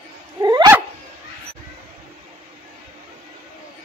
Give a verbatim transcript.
(no speech)